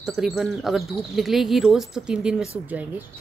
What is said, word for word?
तकरीबन अगर धूप निकलेगी रोज़ तो तीन दिन में सूख जाएंगे।